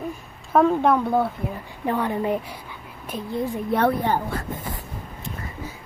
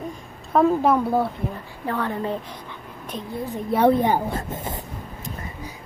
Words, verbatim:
Comment down below if you know how to make to use a yo-yo.